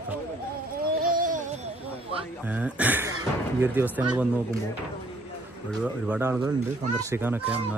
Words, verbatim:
ഈ ഒരു ദിവസം ഞങ്ങൾ വന്ന് നോക്കുമ്പോൾ ഒരുപാട് ആളുകളുണ്ട് സന്ദർശിക്കാനൊക്കെ.